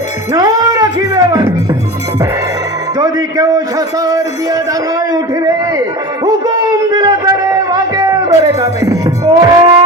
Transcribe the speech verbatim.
যদি কেউ সাঁতার দিয়ে ডাঙায় উঠবে হুকুম দিলে তারে বাঘের ধরে খাবে।